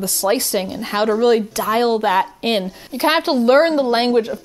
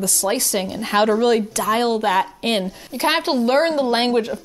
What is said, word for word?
the slicing and how to really dial that in. You kind of have to learn the language of